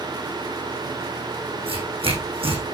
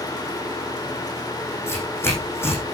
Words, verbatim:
(no speech)